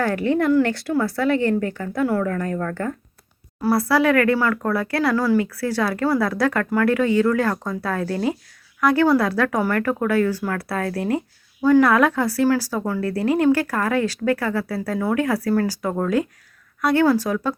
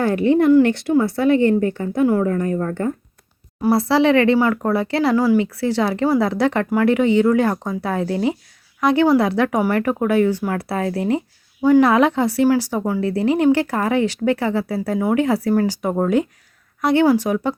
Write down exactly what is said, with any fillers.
ಇರಲಿ. ನಾನು ನೆಕ್ಸ್ಟು ಮಸಾಲೆಗೆ ಏನು ಬೇಕಂತ ನೋಡೋಣ. ಇವಾಗ ಮಸಾಲೆ ರೆಡಿ ಮಾಡ್ಕೊಳ್ಳೋಕ್ಕೆ ನಾನು ಒಂದು ಮಿಕ್ಸಿ ಜಾರ್ಗೆ ಒಂದು ಅರ್ಧ ಕಟ್ ಮಾಡಿರೋ ಈರುಳ್ಳಿ ಹಾಕ್ಕೊತಾ ಇದ್ದೀನಿ. ಹಾಗೆ ಒಂದು ಅರ್ಧ ಟೊಮೆಟೊ ಕೂಡ ಯೂಸ್ ಮಾಡ್ತಾ ಇದ್ದೀನಿ. ಒಂದು ನಾಲ್ಕು ಹಸಿಮೆಣಸು ತೊಗೊಂಡಿದ್ದೀನಿ. ನಿಮಗೆ ಖಾರ ಎಷ್ಟು ಬೇಕಾಗತ್ತೆ ಅಂತ ನೋಡಿ ಹಸಿಮೆಣಸು ತೊಗೊಳ್ಳಿ. ಹಾಗೆ ಒಂದು ಸ್ವಲ್ಪ